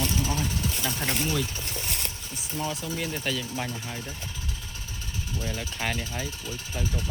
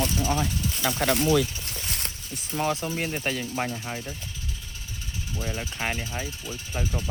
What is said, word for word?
một con oi đầm khai đập mùi small số miên để tay dựng bài nhà hơi đó quay lại khai này thấy buổi tới cầu